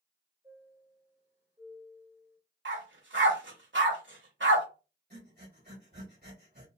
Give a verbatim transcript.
(no speech)